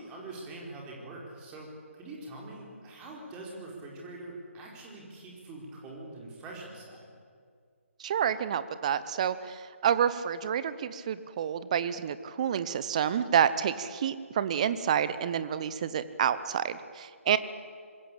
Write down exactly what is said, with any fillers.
understand how they work. So could you tell me, how does a refrigerator actually keep food cold and fresh inside? Sure, I can help with that. So, a refrigerator keeps food cold by using a cooling system that takes heat from the inside and then releases it outside. And